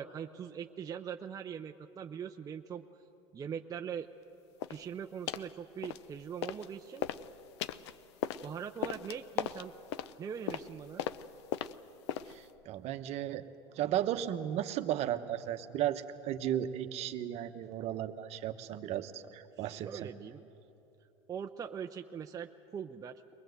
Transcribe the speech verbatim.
Hani tuz ekleyeceğim. Zaten her yemeğe katılan, biliyorsun benim çok yemeklerle pişirme konusunda çok bir tecrübem olmadığı için baharat olarak ne ekleyeyim, sen ne önerirsin bana? Ya bence, ya daha doğrusu nasıl baharatlar sersin? Birazcık acı, ekşi, yani oralardan şey yapsan, biraz bahsetsen. Öyle diyeyim. Orta ölçekli mesela pul biber.